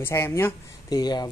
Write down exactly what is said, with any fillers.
xem nhé. Thì